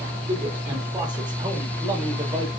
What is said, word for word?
Tickets and passes home belonging to both